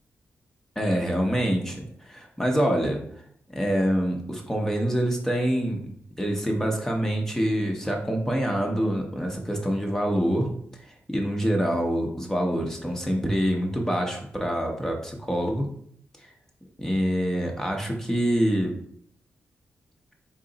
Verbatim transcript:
É, realmente. Mas olha, é, os convênios eles têm, eles têm basicamente se acompanhado nessa questão de valor e no geral os valores estão sempre muito baixos para para psicólogo. E acho que